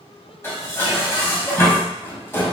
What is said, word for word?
(no speech)